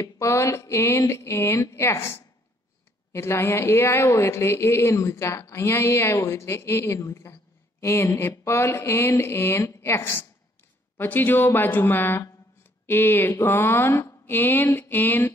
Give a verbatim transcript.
Apple and N x એટલે અહીંયા એ આવ્યો એટલે એ એન મૂક્યા, અહીંયા એ આવ્યો એટલે એ એન મૂક્યા. An apple and N x. પછી જો બાજુમાં એ ગન એન્ડ એન